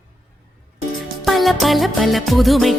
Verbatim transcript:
பல பல பல புதுமை